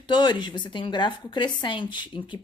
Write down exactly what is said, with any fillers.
setores, você tem um gráfico crescente, em que